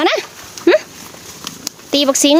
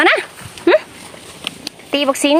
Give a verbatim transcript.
นะตีบักสิง